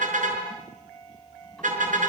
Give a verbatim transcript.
(no speech)